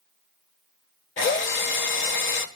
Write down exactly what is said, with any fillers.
(no speech)